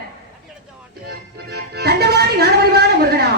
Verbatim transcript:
Thandavani ஞானவடிவான முருகனா